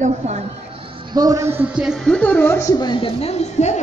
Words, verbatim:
Of fun. Vă urăm succes tuturor și vă îndemnăm să